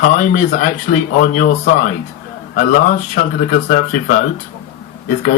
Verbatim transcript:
Time is actually on your side. A large chunk of the Conservative vote is going